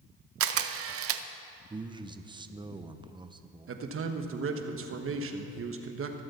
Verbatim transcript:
Bouges of snow are possible. At the time of the regiment's formation, he was conducted